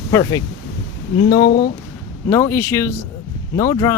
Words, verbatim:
Perfect. No, no issues, no drama.